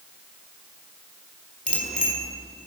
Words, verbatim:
(no speech)